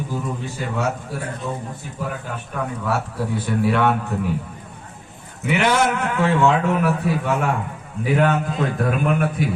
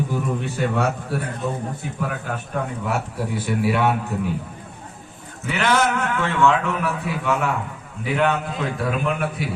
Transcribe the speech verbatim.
ગુરુ વિશે વાત કરી, બહુ ઊંચી પરાકાષ્ઠાની વાત કરી છે નિરાંતની. નિરાંત કોઈ વાડું નથી વાલા, નિરાંત કોઈ ધર્મ નથી.